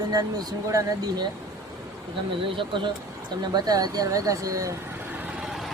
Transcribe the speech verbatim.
નામની સિંગોડા નદી છે તમે જોઈ શકો છો. તમને બતાવે અત્યારે વાગ્યા છે